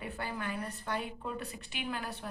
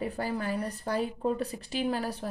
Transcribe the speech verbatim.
thirty-five minus five equal to sixteen minus one.